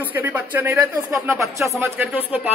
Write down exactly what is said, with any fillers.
उसके भी बच्चे नहीं रहते, उसको अपना बच्चा समझ करके उसको